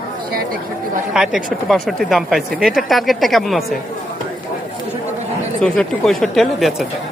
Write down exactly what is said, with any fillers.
ষাট একষট্টি বাষট্টি দাম পাইছেন। এটার টার্গেটটা কেমন আছে? চৌষট্টি পঁয়ষট্টি হলে বেচা যায়।